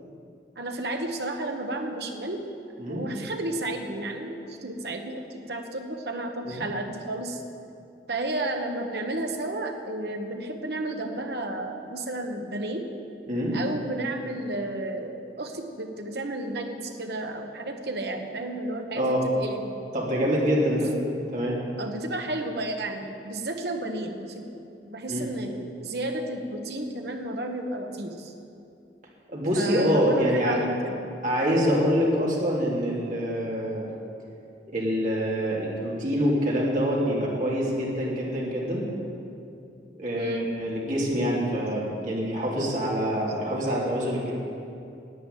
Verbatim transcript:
انا في العادي بصراحه لما بعمل بشاميل هو في حد بيساعدني، يعني اختي بتساعدني، اختي بتعرف تطبخ، انا طبخ على قد خالص. فهي لما بنعملها سوا آه، بنحب نعمل جنبها مثلا بانيه، او امم بنعمل آه، اختي بت- بتعمل ناجتس كده او حاجات كده، يعني فاهم اللي هو الحاجات اللي اه، بتتقلي. طب ده جامد جدا ده. تمام. آه، بتبقى حلوة يعني، بالذات لو بانيه فاهم؟ بحس امم ان زيادة البروتين كمان الموضوع بيبقى لطيف. بصي، اه فانا يعني بحب ع- اعمل كده. عايز اقول لك اصلا ان ال ال البروتين والكلام دوت بيبقى كويس جدا جدا جدا آه، امم للجسم، يعني ف يعني بيحافظ على بيحافظ على التوازن الجسمي.